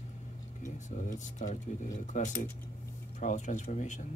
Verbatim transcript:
Okay, so let's start with the classic Prowse transformation.